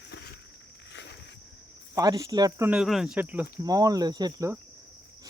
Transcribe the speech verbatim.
ఫారెస్ట్లో ఎట్లున్నాయి చెట్లు, మామూలు లేవు చెట్లు.